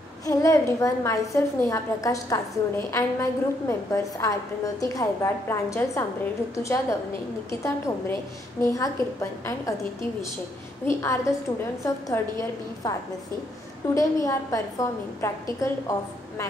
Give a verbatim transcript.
Hello everyone, myself Neha Prakash Kasirode and my group members are Pranoti Khairbat, Pranjal Sambre, Rituja Davne, Nikita Thombre, Neha Kirpan and Aditi Vishe. We are the students of third year B Pharmacy. Today we are performing practical of